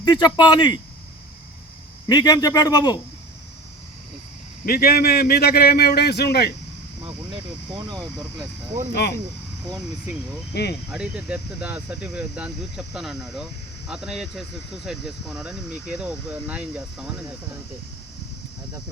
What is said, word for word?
బుద్ధి చెప్పాలి. మీకేం చెప్పాడు బాబు? మీకేమి మీ దగ్గర ఏమి ఎవిడెన్స్ ఉన్నాయి? మాకు ఉండేటి ఫోన్ దొరకలేదు sir. Phone missing phone missing అడిగితే డెత్ సర్టిఫికేట్ దాన్ని చూసి చెప్తాను అన్నాడు. అతనే చేసి సూసైడ్ చేసుకున్నాడని మీకు ఏదో ఒక న్యాయం చేస్తామని చెప్తాను.